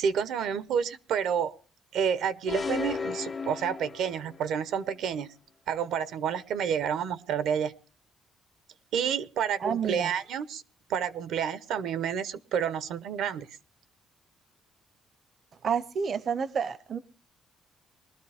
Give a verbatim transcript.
Sí consumimos dulces, pero eh, aquí los venden, su- o sea, pequeños, las porciones son pequeñas, a comparación con las que me llegaron a mostrar de allá. Y para Ah, mira. cumpleaños, para cumpleaños también venden, su- pero no son tan grandes. Ah, sí, esa no está-